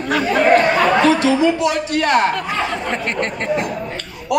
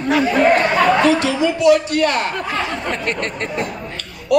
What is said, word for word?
Kudumu podia.